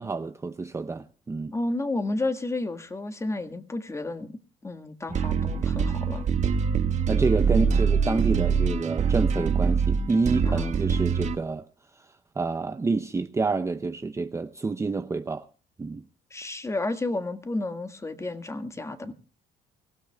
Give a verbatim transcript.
好的投资手段。嗯。哦，那我们这儿其实有时候现在已经不觉得，嗯，当房东很好了。那这个跟就是当地的这个政策有关系，一可能就是这个啊、呃利息，第二个就是这个租金的回报。嗯。是，而且我们不能随便涨价的。